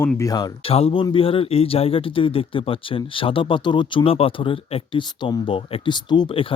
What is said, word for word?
বিহার। শালবন বিহারের এই জায়গাটিতে দেখতে পাচ্ছেন সাদা পাথর ও চুনা পাথরের একটি স্তম্ভ, একটি স্তূপ এখানে